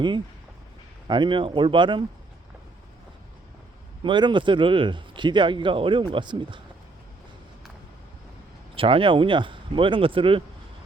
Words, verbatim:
아니면 올바름 뭐 이런 것들을 기대하기가 어려운 것 같습니다. 좌냐 우냐 뭐 이런 것들을